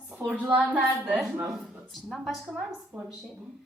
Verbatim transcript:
Sporcular nerede? İçinden başka var mı spor bir şey?